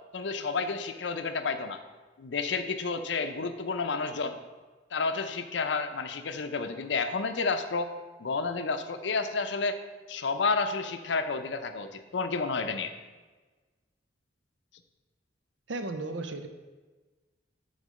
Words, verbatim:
সবাই কিন্তু শিক্ষার অধিকারটা পাইতো না। দেশের কিছু হচ্ছে গুরুত্বপূর্ণ মানুষজন তারা হচ্ছে শিক্ষার হার মানে শিক্ষার সুযোগটা পেত, কিন্তু এখন যে রাষ্ট্র গণতান্ত্রিক রাষ্ট্র এই রাষ্ট্রে আসলে সবার আসলে শিক্ষার একটা অধিকার থাকা উচিত। তোমার কি মনে হয় এটা নিয়ে? হ্যাঁ বন্ধু, অবশ্যই।